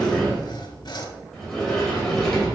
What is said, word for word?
(no speech)